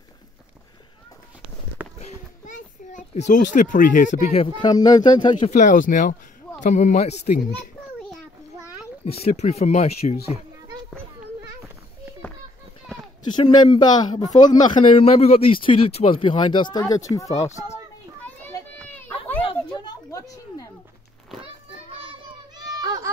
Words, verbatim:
It's all slippery here, so be careful. Come, no, don't touch the flowers now. Some of them might sting. It's slippery from my shoes. Yeah. Just remember, before the Machane, remember we've got these two little ones behind us. Don't go too fast. You're not watching them.